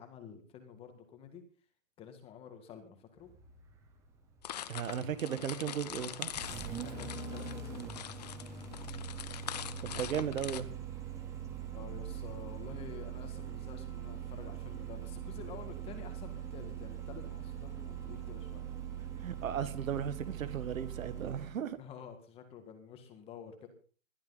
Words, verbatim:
عمل فيلم برضه كوميدي كان اسمه عمر وسلمى، فاكره؟ آه، انا فاكر ده كان كام جزء ده صح؟ طب ده جامد اوي ده. اه بس والله انا لسه ما بنساش ان انا اتفرج على الفيلم ده، بس الجزء الاول والتاني احسن من التالت، يعني التالت حاسس ده تقيل كده شويه. آه، اصلا تامر حسني كان شكله غريب ساعتها. اه شكله كان وشه مدور كده.